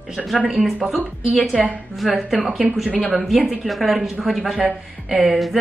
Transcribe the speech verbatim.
w żaden inny sposób i jecie w tym okienku żywieniowym więcej kilokalorii niż wychodzi wasze yy,